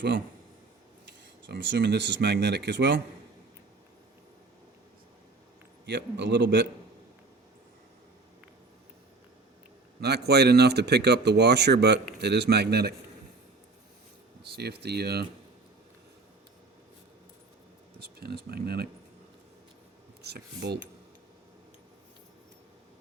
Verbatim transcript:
well. So I'm assuming this is magnetic as well. Yep, a little bit. Not quite enough to pick up the washer, but it is magnetic. Let's see if the uh, this pin is magnetic. Check the bolt.